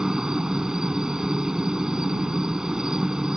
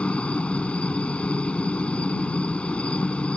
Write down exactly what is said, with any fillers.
(no speech)